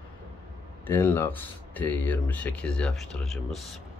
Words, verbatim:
Denlax T yirmi sekiz yapıştırıcımız.